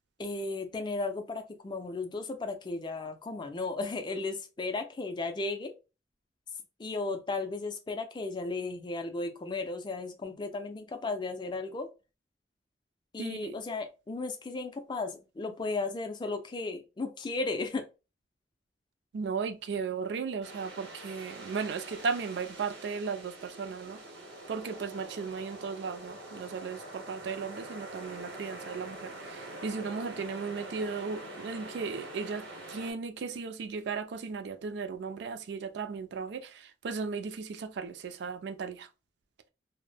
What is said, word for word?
eh, tener algo para que comamos los dos o para que ella coma. No, él espera que ella llegue y o tal vez espera que ella le deje algo de comer. O sea, es completamente incapaz de hacer algo. Y, o Sí, sea, no es que sea incapaz, lo puede hacer, solo que no quiere. no, y qué horrible, o sea, porque, bueno, es que también va en parte de las dos personas, ¿no? Porque pues machismo hay en todos lados, ¿no? No solo es por parte del hombre, sino también la crianza de la mujer. Y si una mujer tiene muy metido en que ella tiene que sí o sí llegar a cocinar y atender a un hombre, así ella también trabaje, pues es muy difícil sacarles esa mentalidad.